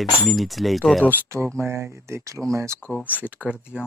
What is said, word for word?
minutes later. तो दोस्तों मैं ये देख लो, मैं इसको फिट कर दिया